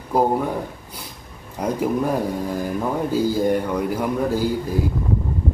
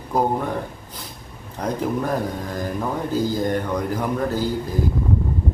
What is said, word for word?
cô nó ở chung đó là nói đi về hồi hôm đó đi thì